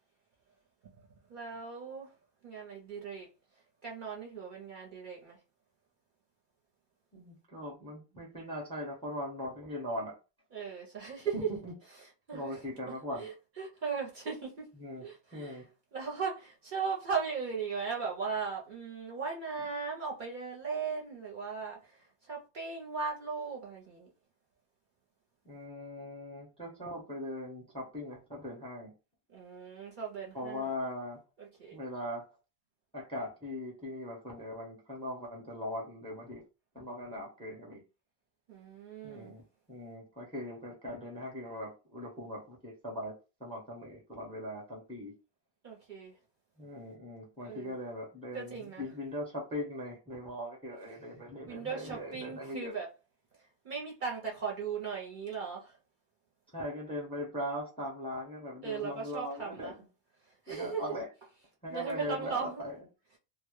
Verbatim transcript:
แล้วงานอดิเรกการนอนนี่ถือว่าเป็นงานอดิเรกไหมก็มันไม่ไม่น่าใช่นะเพราะว่านอนก็คือนอนอ่ะเออใช่ นอนกี่ครั้งทุกวันเออจริงอืมอืมแล้วชอบทำอย่างอื่นอีกไหมแบบว่าอืมว่ายน้ำออกไปเดินเล่นหรือว่าช้อปปิ้งวาดรูปอะไรอย่างงี้อืมก็ชอบไปเดินช้อปปิ้งนะชอบเดินห้างอืมชอบเดินเพราะห้างว่าโอเคเวลาอากาศที่ที่นี่แบบส่วนใหญ่มันข้างนอกมันจะร้อนหรือบางทีข้างนอกก็หนาวเกินก็มีอือืมมอืมก็คือเป็นการเดินห้างคือแบบอุณหภูมิแบบโอเคสบายสม่ำเสมอตลอดเวลาทั้งปีโอเคอืมอืมบางทีก็เดินแบบเดิก็นจริงนะวินโดว์ช้อปปิ้งในในมอลล์ก็คือเออเดินไปเล่นวินโดว์ช้อปปิ้งคือแบบไม่มีตังค์แต่ขอดูหน่อยอย่างนี้เหรอใช่ก็เดินไป browse ตามร้านก็แบบเอดูอเราก็ชลอบองๆก็ทำเดินะนแล้วก็ออกแหละแล้วก็ไม่ไปไม่เดินต้องแบบร้องต่อไป